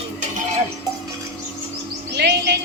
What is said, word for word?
લઈ લઈને